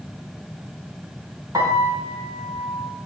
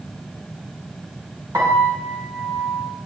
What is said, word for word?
(no speech)